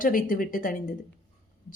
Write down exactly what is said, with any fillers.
வைத்துவிட்டு தணிந்தது.